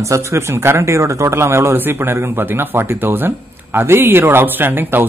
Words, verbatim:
Subscription current இயரோட டோட்டலா எவ்வளவு receive பண்ணிருக்குன்னு பாத்தீங்கன்னா forty thousand. அதே இயரோட அவுட்ஸ்டாண்டிங்